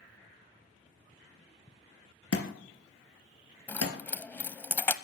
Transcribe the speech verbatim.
(no speech)